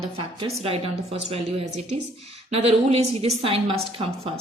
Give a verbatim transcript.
the factors, write down the first value as it is. Now the rule is this sign must come first.